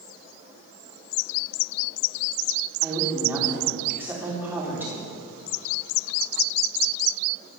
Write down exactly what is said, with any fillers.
I live in nothing except my poverty.